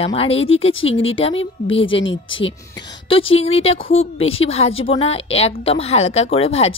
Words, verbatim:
আর এইদিকে চিংড়িটা আমি ভেজে নিচ্ছি। তো চিংড়িটা খুব বেশি ভাজবো না, একদম হালকা করে ভাজ